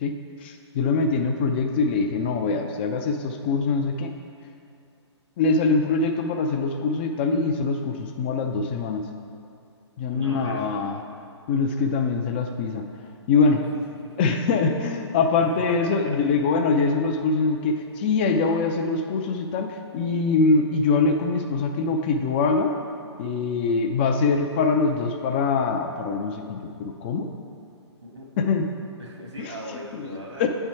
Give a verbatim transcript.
¿sí? Yo lo metí en el proyecto y le dije, no, vea, usted haga estos cursos, no sé qué. Le salió un proyecto para hacer los cursos y tal, y hizo los cursos como a las dos semanas. Yo, no, pero es que también se las pisa. Y bueno, aparte de eso, yo le digo, bueno, ya hice los cursos, que sí, ya, ya voy a hacer los cursos y tal. Y, y yo hablé con mi esposa que lo que yo haga eh, va a ser para los dos, para, para no sé qué, yo, pero ¿cómo? Ujú. Sí, ah, bueno,